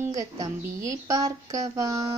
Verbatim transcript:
உங்க தம்பியை பார்க்கவா?